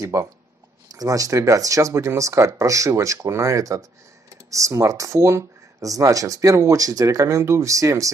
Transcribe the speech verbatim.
Спасибо. Значит, ребят, сейчас будем искать прошивочку на этот смартфон. Значит, в первую очередь рекомендую всем всем